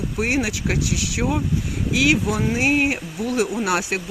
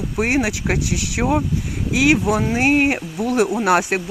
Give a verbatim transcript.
зупиночка чи що. І вони були у нас.